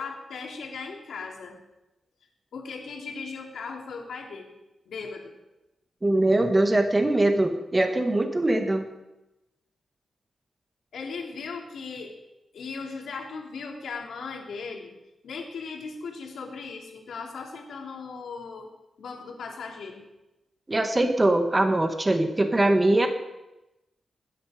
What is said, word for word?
até chegar em casa. Porque quem dirigiu o carro foi o pai dele, bêbado. Meu Deus, eu ia ter medo. Eu ia ter muito medo. Ele viu que, e o José Arthur viu que a mãe dele nem queria discutir sobre isso, então ela só sentou no banco do passageiro. E aceitou a morte ali, porque pra mim é